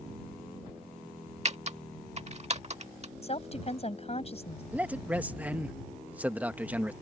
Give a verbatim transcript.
Self depends on consciousness. Let it rest then, said the doctor generously.